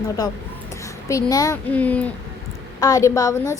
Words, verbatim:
കേട്ടോ. പിന്നെ ആര്യമ്പാവെന്ന്